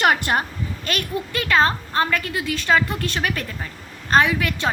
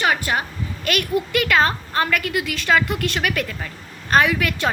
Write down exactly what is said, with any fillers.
চর্চা এই উক্তিটা আমরা কিন্তু দৃষ্টার্থক হিসেবে পেতে পারি। আয়ুর্বেদ চর্চা